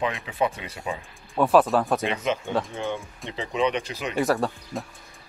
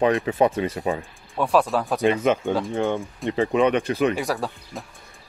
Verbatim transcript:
paie pe față, mi se pare. În față, da, în față. Exact, da. În, e pe culoarea de accesorii. Exact, da, da.